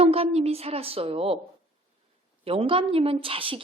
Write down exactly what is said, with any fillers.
영감님이 살았어요. 영감님은 자식이